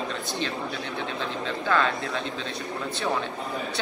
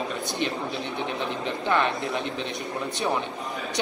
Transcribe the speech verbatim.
democrazia, contenente della libertà e della libera circolazione.